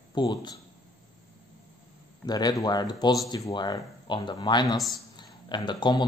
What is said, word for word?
put the red wire, the positive wire, on the minus, and the common